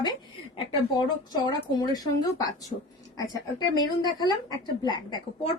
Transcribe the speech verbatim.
একটা বড় চওড়া কোমরের সঙ্গেও পাচ্ছ। আচ্ছা, একটা মেরুন দেখালাম, একটা ব্ল্যাক। দেখো পর